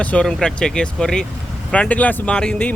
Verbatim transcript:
Showroom track check చేసుకోర్రి. Front glass మారింది.